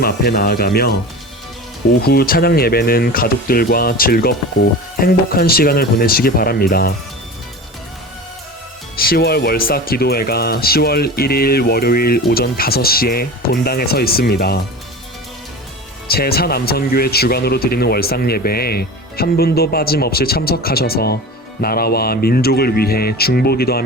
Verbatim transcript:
앞에 나아가며 오후 찬양 예배는 가족들과 즐겁고 행복한 시간을 보내시기 바랍니다. 시월 월삭 기도회가 시월 일일 월요일 오전 다섯 시에 본당에서 있습니다. 제사남선교회 주관으로 드리는 월삭 예배에 한 분도 빠짐없이 참석하셔서 나라와 민족을 위해 중보기도하며